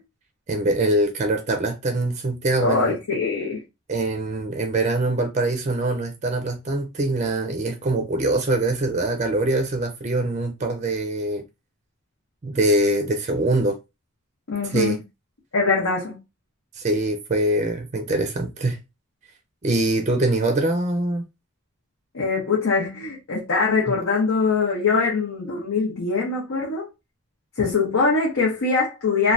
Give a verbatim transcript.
En ve- el calor te aplasta en Santiago, Ay, en, sí. en, en verano en Valparaíso no, no es tan aplastante y, la, y es como curioso que a veces da calor y a veces da frío en un par de, de, de segundos. Ujú. Sí, Es verdad eso. sí, fue, fue interesante. ¿Y tú tenías otra? Eh, pucha, estaba recordando yo en dos mil diez, me acuerdo. Se supone que fui a estudiar